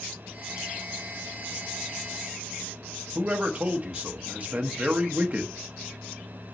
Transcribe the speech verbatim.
Whoever told you so has been very wicked.